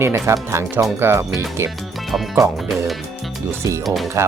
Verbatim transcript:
นี่นะครับทางช่องก็มีเก็บพร้อมกล่องเดิมอยู่สี่องค์ครับ